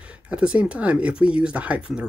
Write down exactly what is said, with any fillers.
At the same time, if we use the height from the